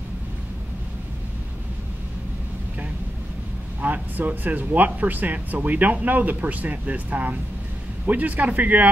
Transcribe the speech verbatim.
Okay. Uh, so it says what percent. So we don't know the percent this time. We just got to figure out